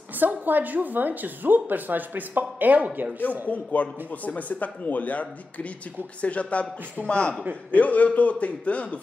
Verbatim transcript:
são coadjuvantes. O personagem principal é o Gary Eu Sanders. Concordo com você, mas você está com um olhar de crítico que você já está acostumado. eu estou tentando